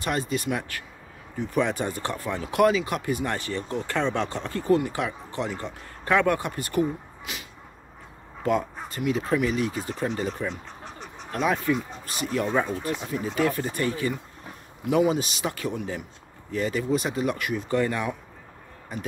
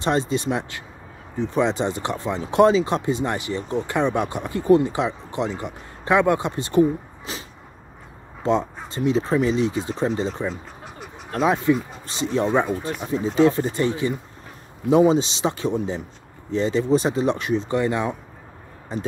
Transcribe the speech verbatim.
prioritize this match. Do prioritize the cup final. Carling Cup is nice, yeah. Go Carabao Cup. I keep calling it Car Carling Cup. Carabao Cup is cool, but to me, the Premier League is the creme de la creme. And I think City are rattled. I think they're there for the taking. No one has stuck it on them. Yeah, they've always had the luxury of going out and